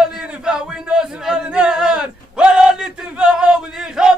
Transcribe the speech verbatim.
اللي نفع والناس الغلنان ويا اللي تنفعوا واللي